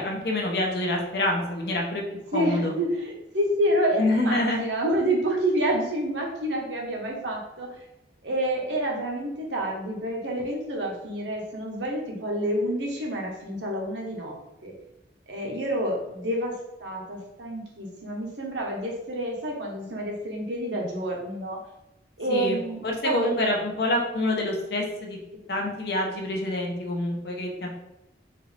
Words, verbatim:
anche meno viaggio della speranza, quindi era pure più Sì, comodo. sì, sì, ero ero in macchina, uno dei pochi viaggi in macchina che abbia mai fatto, e era veramente tardi perché alle venti doveva finire, se non sbaglio tipo alle undici, ma era finita alla una di notte. E io ero devastata, stanchissima, mi sembrava di essere, sai quando ti sembra di essere in piedi da giorni, no, Sì, ehm, forse stavo comunque era lì un po' l'accumulo dello stress di tanti viaggi precedenti comunque che ti han